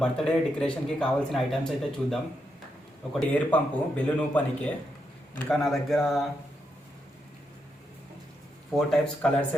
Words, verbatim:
Birthday డెకరేషన్కి కావాల్సిన items అయితే చూద్దాం. ఒకటి ఎయిర్ పంపు బెలూన్ ఊపనికే, ఇంకా నా దగ్గర ఫోర్ టైప్స్ కలర్స్